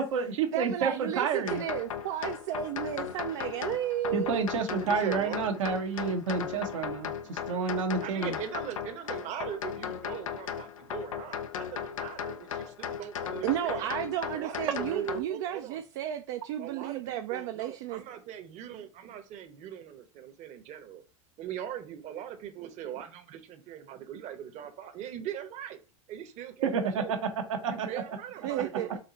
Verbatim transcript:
She's playing chess with Kyrie. Listen to this. Paul saying this. I'm like, hey. You're playing chess with Kyrie right now, Kyrie. You're playing chess right now. She's throwing down the table. It, it, doesn't, it doesn't matter if you don't want to lock the door. It doesn't matter if you still don't believe. No, I don't understand. You you guys just said that you believe that revelation is. I'm not saying you don't. I'm not saying you don't understand. I'm saying in general. When we argue, a lot of people will say, "Oh, I know where the Trinitarian about to go. You gotta go to John five." Yeah, you damn right, and you still can't. You damn right about it.